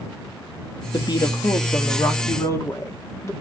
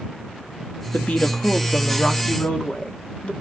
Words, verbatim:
The beat of hooves on the rocky roadway.